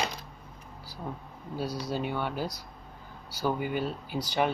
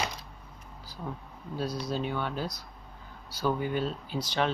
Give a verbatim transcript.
So this is the new hard disk. So we will install